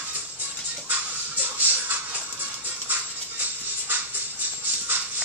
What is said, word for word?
(no speech)